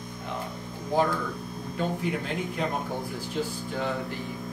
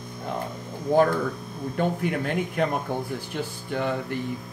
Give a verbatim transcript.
uh, water. We don't feed them any chemicals. It's just uh, the